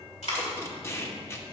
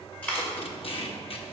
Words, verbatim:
(no speech)